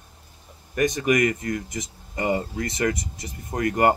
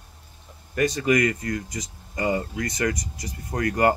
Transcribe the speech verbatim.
Basically, if you just uh, research just before you go out